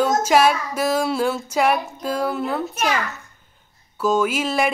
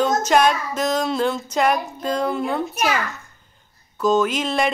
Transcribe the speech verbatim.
Num chuck, dum num chuck, dum num chuck. कोई लड़